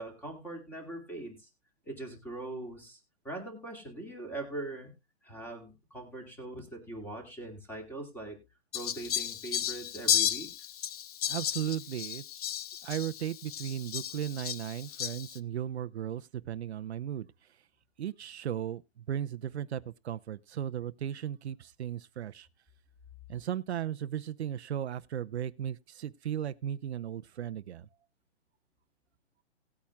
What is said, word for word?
uh, comfort never fades, it just grows. Random question: do you ever have comfort shows that you watch in cycles, like rotating favorites every week? Absolutely. It, I rotate between Brooklyn Nine-Nine, Friends, and Gilmore Girls depending on my mood. Each show brings a different type of comfort, so the rotation keeps things fresh. And sometimes revisiting a show after a break makes it feel like meeting an old friend again.